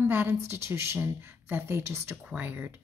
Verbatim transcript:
that institution that they just acquired.